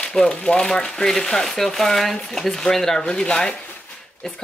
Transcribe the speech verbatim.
but Walmart creative cocktail finds. This brand that I really like.